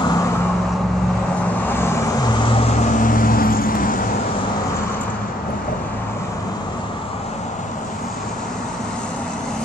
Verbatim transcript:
(no speech)